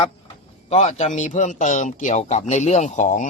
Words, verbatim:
ครับก็จะมีเพิ่มเติมเกี่ยวกับในเรื่องของ